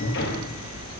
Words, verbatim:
(no speech)